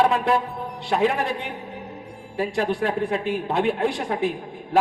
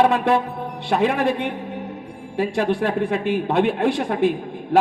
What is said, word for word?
मानतो शाहिरांना देखील त्यांच्या दुसऱ्या पिढीसाठी भावी आयुष्यासाठी